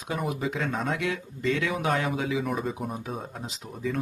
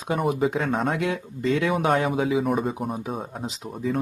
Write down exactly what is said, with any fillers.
ಪುಸ್ತಕನ ಓದ್ಬೇಕಾದ್ರೆ ನನಗೆ ಬೇರೆ ಒಂದು ಆಯಾಮದಲ್ಲಿ ನೋಡ್ಬೇಕು ಅನ್ನೋಂತ ಅನಿಸ್ತು. ಅದೇನು